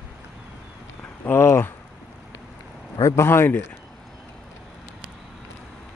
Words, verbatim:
Uh, right behind it.